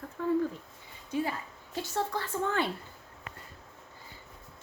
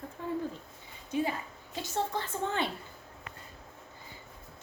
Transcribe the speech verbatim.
Go throw on a movie. Do that. Get yourself a glass of wine.